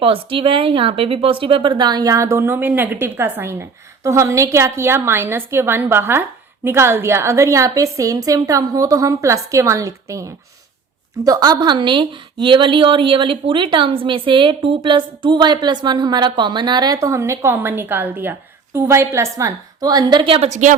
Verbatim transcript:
Positive है, यहाँ पे भी पॉजिटिव है, पर यहाँ दोनों में नेगेटिव का साइन है। तो हमने क्या किया, माइनस के वन बाहर निकाल दिया। अगर यहाँ पे सेम सेम टर्म हो तो हम प्लस के वन लिखते हैं। तो अब हमने ये वाली और ये वाली पूरी टर्म्स में से two plus two Y plus one हमारा कॉमन आ रहा है, तो हमने कॉमन निकाल दिया टू वाई प्लस वन। तो अंदर क्या बच गया,